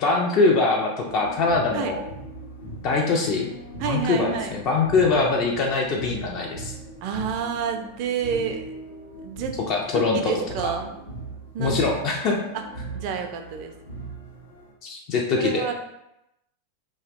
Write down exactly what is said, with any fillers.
バンクーバーとかカナダの大都市、バンクーバーですね。バンクーバーまで行かないと便がないです。ああ、で、絶対とかトロントとか。もちろん。あ、じゃあよかったです。ジェット機で。